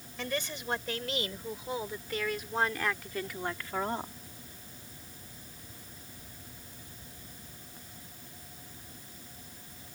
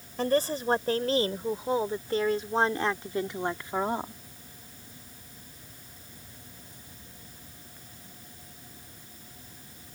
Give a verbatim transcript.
And this is what they mean who hold that there is one active intellect for all.